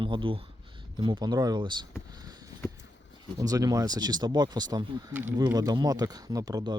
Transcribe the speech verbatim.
году ему понравилось. Он занимается чисто бакфастом, выводом маток на продажу.